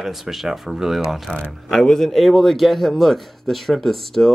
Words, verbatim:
I haven't switched out for a really long time. I wasn't able to get him. Look, the shrimp is still